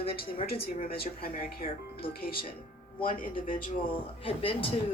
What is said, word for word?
I've been to the emergency room as your primary care location. One individual had been to